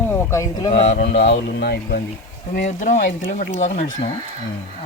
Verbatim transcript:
ఒక ఐదు కిలోమీటర్ రెండు ఆవులు ఉన్న ఇబ్బంది. మేము ఇద్దరం ఐదు కిలోమీటర్ల దాకా నడిచినాం.